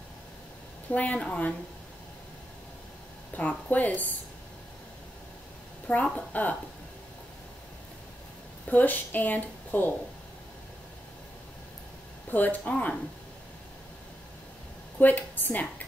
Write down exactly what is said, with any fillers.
Plan on. Pop quiz. Prop up. Push and pull. Put on. Quick snack.